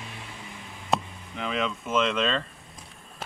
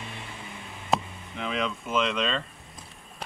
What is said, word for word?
Now we have a fillet there.